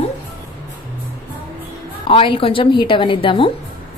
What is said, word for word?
Oil కొంచెం heat అవనిద్దాము.